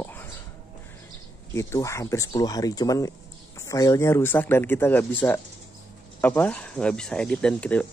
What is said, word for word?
Itu hampir sepuluh hari, cuman filenya rusak dan kita nggak bisa apa nggak bisa edit dan kita